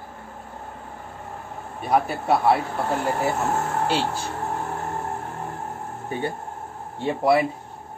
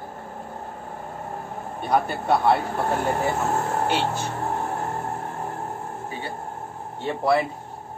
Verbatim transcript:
यहाँ तक का हाइट पकड़ लेते हैं हम एच, ठीक है, ये पॉइंट